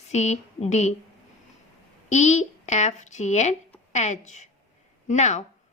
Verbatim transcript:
C, D, E, F, G and H. Now